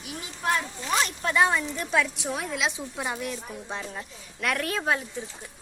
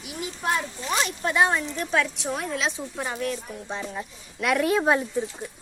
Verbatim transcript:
இனிப்பா இருக்கும். இப்பதான் வந்து பறிச்சோம். இதெல்லாம் சூப்பராகவே இருக்குங்க பாருங்க, நிறைய பழுத்து இருக்கு.